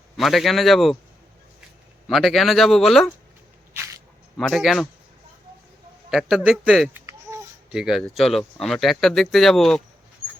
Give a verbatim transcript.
মাঠে কেন যাব? মাঠে কেন যাব বলো? মাঠে কেন? ট্র্যাক্টর দেখতে? ঠিক আছে চলো আমরা ট্র্যাক্টর দেখতে যাব।